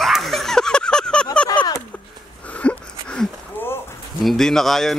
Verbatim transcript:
Hindi na kaya